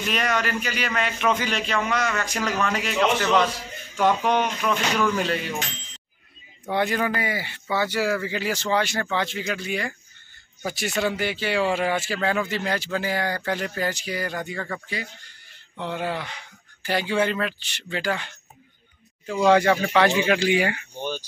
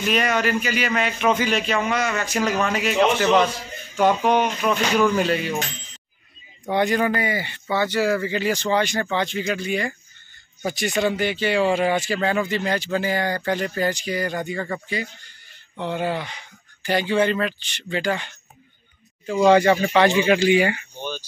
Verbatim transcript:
लिए और इनके लिए मैं एक ट्रॉफी लेके आऊँगा वैक्सीन लगवाने के एक हफ्ते बाद, तो आपको ट्रॉफी ज़रूर मिलेगी वो। तो आज इन्होंने पाँच विकेट लिए, सुहास ने पाँच विकेट लिए पच्चीस रन दे के, और आज के मैन ऑफ द मैच बने हैं पहले मैच के राधिका कप के। और थैंक यू वेरी मच बेटा। तो आज आपने पाँच विकेट लिए हैं।